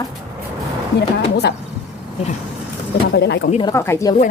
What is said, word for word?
นี่นะคะหมูสับนี่ค่ะจะทำไปหลายๆกล่องนิดนึงแล้วก็ไข่เจียวด้วย